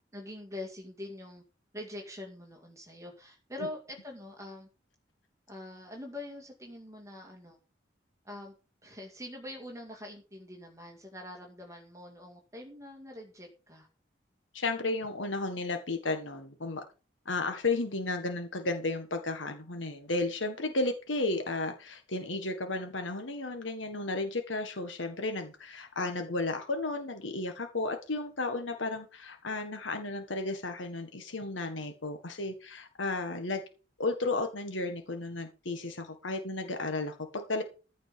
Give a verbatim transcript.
naging blessing din yung rejection mo noon sa'yo. Pero eto 'no, um, ah, ano ba yung sa tingin mo na ano, um, sino ba yung unang nakaintindi naman sa nararamdaman mo noong time na na-reject ka? Siyempre yung una kong nilapitan nun kumba ah, actually hindi nga gano'n kaganda yung pagkakaano ko na, eh, dahil siyempre galit ka, eh, ah, teenager ka pa nung panahon na yun ganyan nung na-reject ka so siyempre nag, ah, nagwala ako nun, nag-iiyak ako at yung tao na parang, ah, nakaano lang talaga sa'kin nun is yung nanay ko kasi, ah, like all throughout ng journey ko nung nag-thesis ako kahit na nag-aaral ako 'pag tala